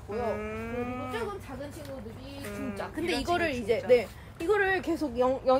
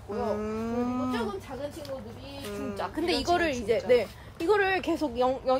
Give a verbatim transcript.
음. 그리고 조금 작은 친구들이 음. 중짜. 근데 이거를 이제 네 이거를 계속 영, 영